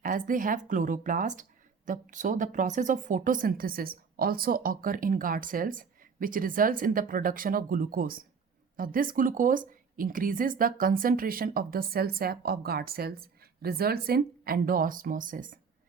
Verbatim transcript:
as they have chloroplast. The, so the process of photosynthesis also occur in guard cells, which results in the production of glucose. Now this glucose increases the concentration of the cell sap of guard cells, results in endoosmosis.